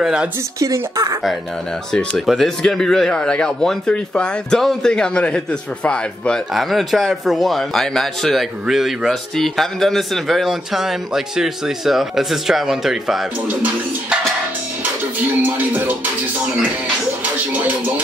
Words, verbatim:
right now. Just kidding. Ah. All right, no, no, seriously. But this is gonna be really hard. I got one thirty-five. Don't think I'm gonna hit this for five, but I'm gonna try it for one. I'm actually like really rusty. Haven't done this in a very long time, like seriously, so let's just try one thirty-five.